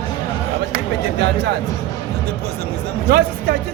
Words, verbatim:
abakipe byancanze.